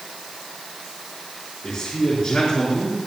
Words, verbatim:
Is he a gentleman?